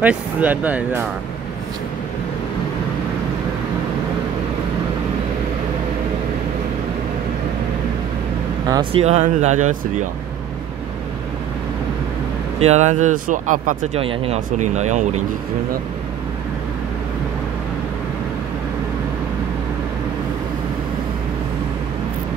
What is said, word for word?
会死人的，你知道吗？然后 C 二三四它就会死掉。C 二三四说啊，把这叫阳线港树林的，用五零去决策。